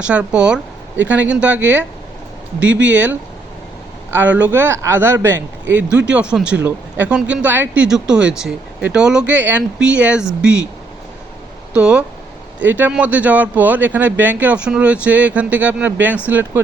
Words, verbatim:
আসার পর এখানে কিন্তু আগে ডিবিএল আর হলো গিয়ে আদার ব্যাংক এই দুইটি অপশন ছিল, এখন কিন্তু আরেকটি যুক্ত হয়েছে, এটা হলো গিয়ে এনপিএসবি। তো এটার মধ্যে যাওয়ার পর এখানে ব্যাংকের অপশন রয়েছে, এখান থেকে আপনার ব্যাংক সিলেক্ট করে